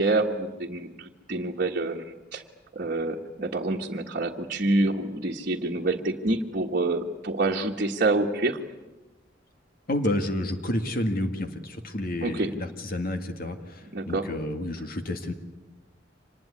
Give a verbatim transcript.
ou des toutes des nouvelles, heu heu, bah, par exemple, se mettre à la couture ou d'essayer de nouvelles techniques pour, heu, pour ajouter ça au cuir? Oh bah, je je collectionne les hobbies, en fait, surtout les OK. l'artisanat et cetera. Donc D'accord. heu, oui, je je teste